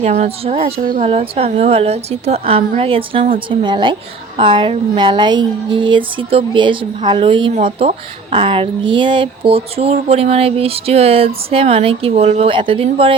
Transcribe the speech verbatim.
কেমন আছো সবাই? আশা করি ভালো আছো, আমিও ভালো আছি। তো আমরা গেছিলাম হচ্ছে মেলায়, আর মেলায় গিয়েছি তো বেশ ভালোই মতো। আর গিয়ে প্রচুর পরিমাণে বৃষ্টি হয়েছে, মানে কি বলবো, এতদিন পরে